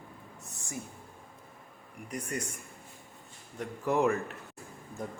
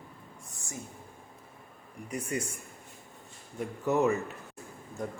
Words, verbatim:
See, this is the gold. The